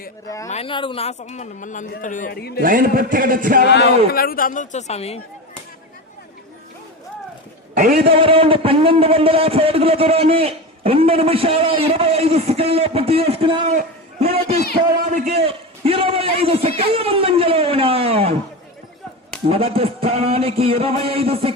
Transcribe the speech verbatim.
ఆయన అడుగు నా సంబంధం మన అందుతాడు అడుగుతా అందొచ్చా స్వామి. ఐదవ రౌండ్ పన్నెండు వందల యాభై అడుగుల దూరాన్ని రెండు నిమిషాల ఇరవై ఐదు సెకండ్లో పూర్తి చేసుకున్నాం. మొదటి ఇరవై ఐదు సెకండ్ల ముందంజలో ఉన్నాం. మొదటి స్థానానికి ఇరవై ఐదు సెకండ్